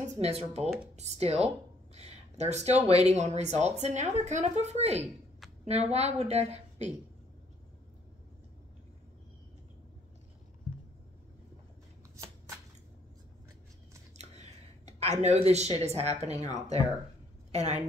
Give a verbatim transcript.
It's miserable still. They're still waiting on results, and now they're kind of afraid. Now, why would that be? I know this shit is happening out there, and I